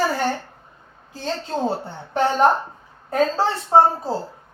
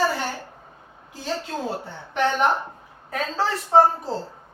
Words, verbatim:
है कि ये क्यों होता है। पहला, एंडोस्पर्म को